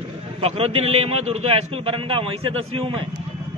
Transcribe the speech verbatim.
Fakhruddin Ali Ahmad Urdu high school बरनगांव, वहीं से दसवीं हूँ मैं।